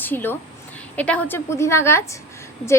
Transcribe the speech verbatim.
ছিল। এটা হচ্ছে পুদিনা গাছ, যে